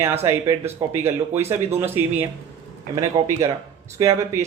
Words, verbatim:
यहाँ से IP address copy कर लो, कोई सा भी, दोनों सेम ही है, मैंने कॉपी करा, इसको यहाँ पे पेस्ट